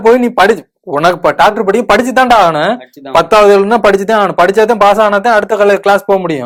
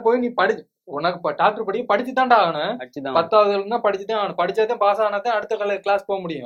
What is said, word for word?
போய் நீ படிச்சு உனக்கு டாக்டர் படி படிச்சுதான்டா ஆகணும். பத்தாவது படிச்சுதான் ஆகணும். படிச்சாதான் பாஸ் ஆனாதான் அடுத்த கிளாஸ் போக முடியும்.